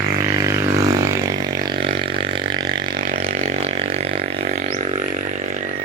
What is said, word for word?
(no speech)